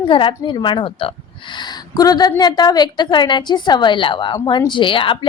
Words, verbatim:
घरात निर्माण होतं. कृतज्ञता व्यक्त करण्याची सवय लावा, म्हणजे आपल्या